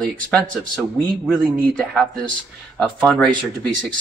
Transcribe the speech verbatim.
expensive. So we really need to have this uh, fundraiser to be successful.